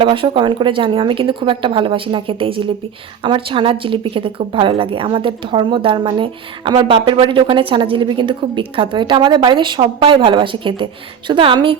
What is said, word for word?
ভালোবাসো কমেন্ট করে জানিও। আমি কিন্তু খুব একটা ভালোবাসি না খেতে এই জিলিপি, আমার ছানার জিলিপি খেতে খুব ভালো লাগে। আমাদের ধর্মদার মানে আমার বাপের বাড়ির ওখানে ছানা জিলিপি কিন্তু খুব বিখ্যাত, এটা আমাদের বাড়িতে সবাই ভালোবাসে খেতে, শুধু আমি